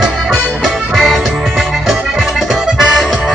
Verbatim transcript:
(no speech)